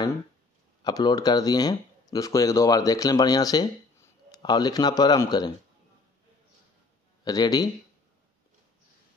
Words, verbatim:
Upload कर दिए हैं, उसको एक दो बार देख लें बढ़िया से और लिखना प्रारंभ करें। रेडी।